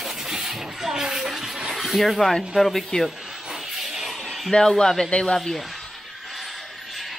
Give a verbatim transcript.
You're fine. That'll be cute. They'll love it. They love you.